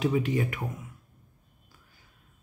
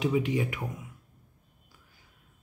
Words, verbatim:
activity at home.